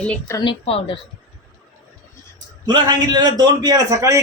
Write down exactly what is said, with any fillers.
electronic powder तुला सांगितलेलं दोन पियाला सकाळी